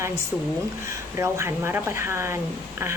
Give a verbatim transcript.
การสูงเราหันมารับประทานอาหาร